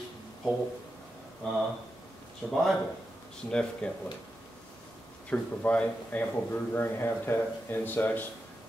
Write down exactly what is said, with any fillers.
poult uh, survival significantly through providing ample brood-rearing habitat, insects,